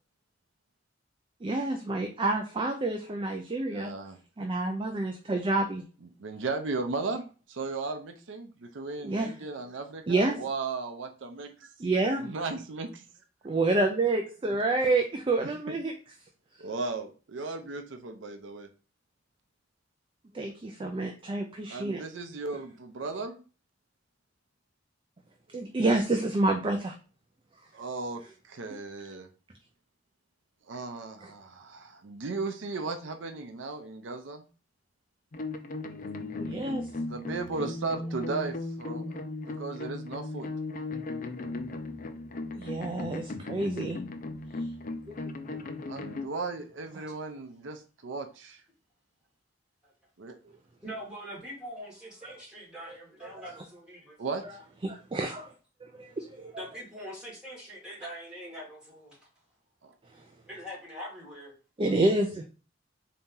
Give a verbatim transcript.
Yes, my our father is from Nigeria Uh, and our mother is Punjabi. Punjabi, your mother? So you are mixing between Yeah. Indian and African? Yes. Wow, what a mix. Yeah. Nice mix. What a mix, right? What a mix. Wow, you are beautiful, by the way. Thank you so much. I appreciate And it. this is your brother? Yes, this is my brother. Okay. Uh, do you see what's happening now in Gaza? Yes. The people start to die from, because there is no food. Yeah, it's crazy. And why everyone just watch? No, but the people on sixteenth Street down here, they don't got no food either. What? The people on sixteenth Street, they dying, they ain't got no food. It's happening everywhere. It is.